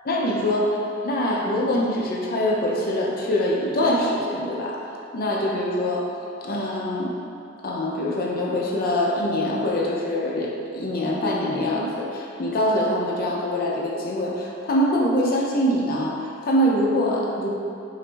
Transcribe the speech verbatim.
那你说，那如果你只是穿越回去了去了一段时间，对吧？那就比如说，嗯，嗯，比如说你就回去了一年，或者就是一年、半年的样子，你告诉了他们这样的未来的一个机会，他们会不会相信你呢？他们如果如